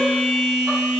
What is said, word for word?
(no speech)